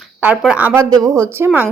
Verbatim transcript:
তারপর আবার দেব হচ্ছে মাংস।